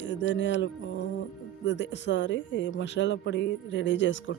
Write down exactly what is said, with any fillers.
ధనియాలు సారీ మసాలా పొడి రెడీ చేసుకుంటాం.